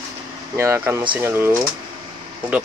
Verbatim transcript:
Nyalakan mesinnya dulu. Udah